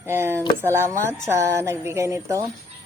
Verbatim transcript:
And salamat sa nagbigay nito.